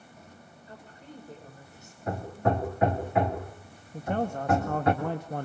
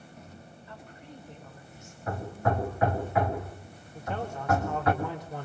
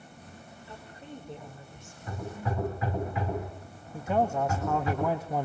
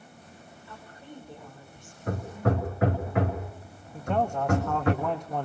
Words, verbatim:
He tells us how he went one